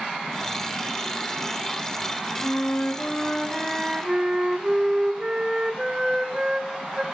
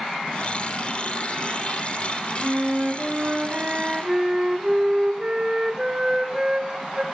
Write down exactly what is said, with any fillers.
(no speech)